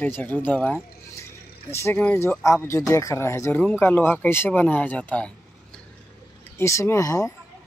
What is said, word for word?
झटू दवा। जैसे कि जो आप जो देख रहे हैं जो रूम का लोहा कैसे बनाया जाता है, इसमें है